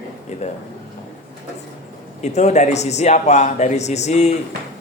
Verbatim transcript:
Gitu. Itu dari sisi apa? Dari sisi